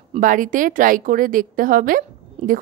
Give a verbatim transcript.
বাড়িতে ট্রাই করে দেখতে হবে।